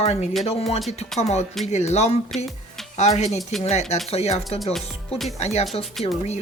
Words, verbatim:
cornmeal. You don't want it to come out really lumpy or anything like that, so you have to just put it and you have to stir real